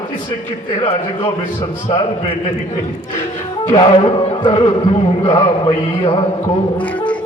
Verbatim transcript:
जिसे कि तेरा जगह में संसार में नहीं, क्या उत्तर दूंगा मैया को।